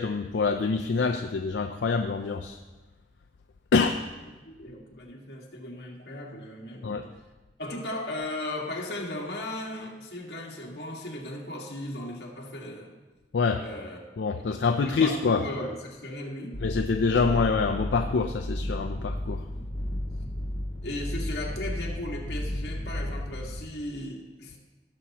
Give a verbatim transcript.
Comme pour la demi-finale, c'était déjà incroyable l'ambiance. La demi-finale, c'était vraiment incroyable. Ouais. En tout cas, euh, Paris Saint-Germain, s'ils gagnent, c'est bon. S'ils ne gagnent pas, s'ils n'ont déjà pas fait. Ouais. Euh, bon, ça serait un peu triste, quoi. Euh, Mais c'était déjà moi, ouais, un beau parcours, ça c'est sûr, un beau parcours. Et ce sera très bien pour le P S G, par exemple, si